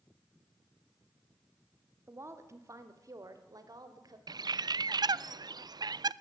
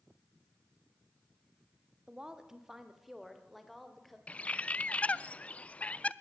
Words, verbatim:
The wall that confined the fjord, like all of the coast